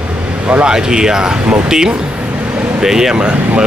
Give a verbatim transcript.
Có loại thì màu tím để anh em mở